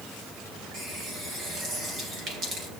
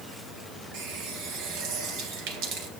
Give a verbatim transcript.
(no speech)